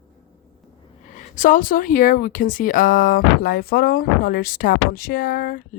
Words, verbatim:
So also here we can see a live photo. Now let's tap on share.